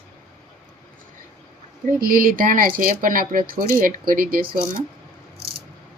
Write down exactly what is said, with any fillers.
લીલી ધાણા છે એ પણ આપણે થોડી એડ કરી દઈશું આમાં.